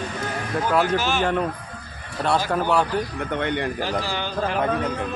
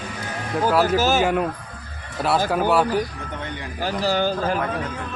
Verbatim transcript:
ਤੇ ਕਾਲਜ ਕੁੜੀਆਂ ਨੂੰ ਰਾਸ ਕਰਨ ਵਾਸਤੇ ਦਵਾਈ ਲੈਣ ਜਾਂਦਾ।